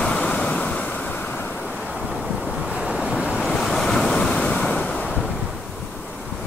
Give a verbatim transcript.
(no speech)